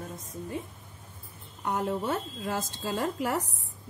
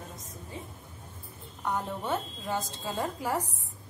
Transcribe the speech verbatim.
వస్తుంది. All over rust colour plus